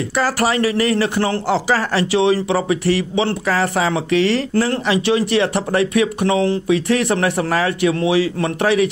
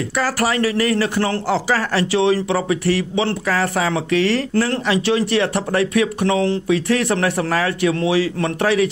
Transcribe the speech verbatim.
ការថ្លែងដូចនេះនៅក្នុងឱកាសអញ្ជើញប្រពៃពិធីបុណ្យផ្កាសាមគ្គីនិងអញ្ជើញជាអធិបតីភាពក្នុងពិធីសំណេះសំណាលជាមួយមន្ត្រី